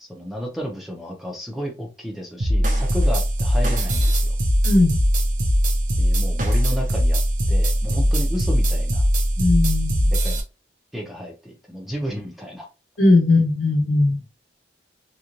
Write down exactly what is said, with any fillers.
その名だたる部署のお墓はすごい大きいですし、柵があって入れないんですよ。うん。えーもう森の中にあって、もう本当に嘘みたいなうん。世界の絵が生えていて、もうジブリみたいな。うんうんうんうん。